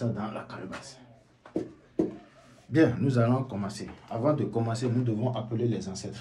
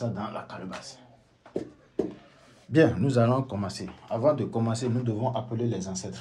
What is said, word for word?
ça dans la calebasse. Bien, nous allons commencer. Avant de commencer, nous devons appeler les ancêtres.